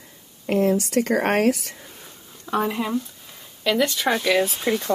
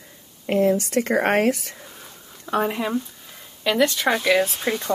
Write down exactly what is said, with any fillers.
and sticker eyes on him. And this truck is pretty cool.